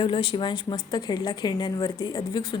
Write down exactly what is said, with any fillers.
शिवांश मस्त खेळला खेळण्यांवरती. अद्विक सुद्धा